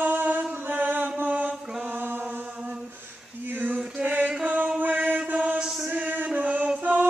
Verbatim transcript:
Lamb of God, you take